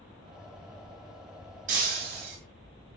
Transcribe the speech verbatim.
(no speech)